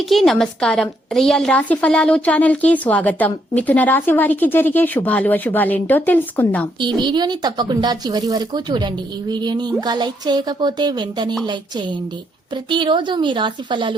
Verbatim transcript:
నమస్కారం. రియల్ రాశి ఫలాలు ఛానల్ కి స్వాగతం. మిథున రాశి వారికి జరిగే శుభాలు అశుభాలేంటో తెలుసుకుందాం. ఈ వీడియోని తప్పకుండా చివరి వరకు చూడండి. ఈ వీడియోని ఇంకా లైక్ చేయకపోతే వెంటనే లైక్ చేయండి. ప్రతిరోజు మీ రాశి ఫలాలు